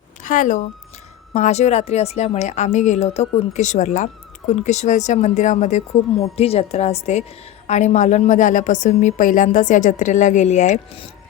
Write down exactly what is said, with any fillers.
Hello. Mahashivratri असल्यामुळे आम्ही गेलो होतो कुणकेश्वरला. कुणकेश्वरच्या मंदिरामध्ये खूप मोठी जत्रा असते आणि मालवणमध्ये आल्यापासून मी पहिल्यांदाच या जत्रेला गेली आहे.